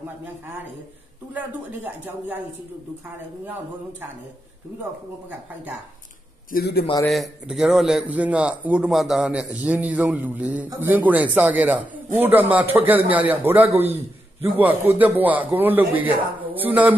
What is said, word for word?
mà miếng khá đấy tu là tu đi cả cháu ra thì chịu tu khá đấy tu nhau thôi không trả đấy chúng tôi không có gặp phải trả chỉ tu đi mà đấy để cái đó là uống à uống mà ta này yên đi giống lù lì uống cái này xa cái đó uống mà thoát cái này bố đã coi lù qua cô đã bỏ cô nó lâu bị cái tsunami